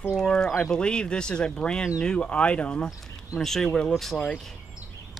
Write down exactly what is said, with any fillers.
for, I believe this is a brand new item. I'm going to show you what it looks like.